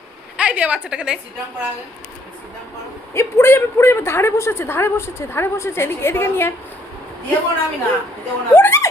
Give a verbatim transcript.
এই দিয়ে বাচ্চাটাকে দেখ, এ পড়ে যাবে পড়ে যাবে, ধারে বসেছে ধারে বসেছে ধারে বসেছে, এদিকে এদিকে নিয়ে দেব না আমি না, দেব না।